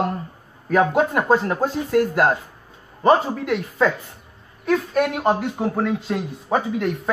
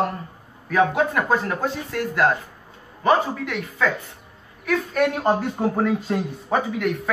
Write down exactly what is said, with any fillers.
Um, we have gotten a question. The question says that what will be the effect if any of these component changes? What will be the effect?